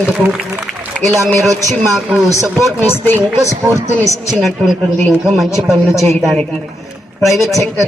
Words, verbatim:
ఇలా మీరు వచ్చి మాకు సపోర్ట్ ఇస్తే ఇంకా స్ఫూర్తిని ఇచ్చినట్టు ఉంటుంది, ఇంకా మంచి పనులు చేయడానికి. Private sector